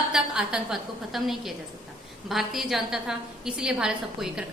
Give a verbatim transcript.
तब तक आतंकवाद को खत्म नहीं किया जा सकता। भारतीय जानता था, इसलिए भारत सबको एक